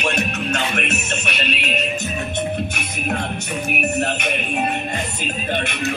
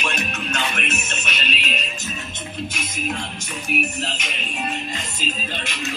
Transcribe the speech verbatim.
ना वेट सफर ने चुप चुप जिसना छोड़ी ना करूं ऐसे